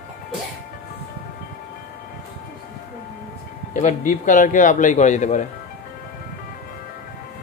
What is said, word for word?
এবার deep কালারকে apply করা যেতে পারে।